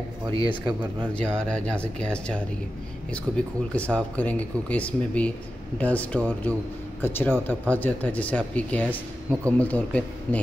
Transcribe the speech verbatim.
और ये इसका बर्नर जा रहा है जहाँ से गैस जा रही है। इसको भी खोल के साफ़ करेंगे क्योंकि इसमें भी डस्ट और जो कचरा होता है फंस जाता है, जिससे आपकी गैस मुकम्मल तौर पे नहीं